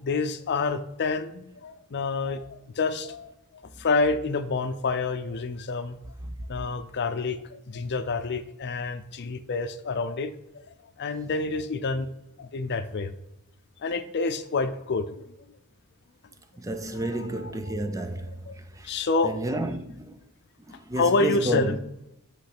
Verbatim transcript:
These are then uh, just fried in a bonfire using some uh, garlic, ginger garlic, and chili paste around it, and then it is eaten in that way, and it tastes quite good. That's really good to hear that. And you So, know, yes, how are please you go cel- on.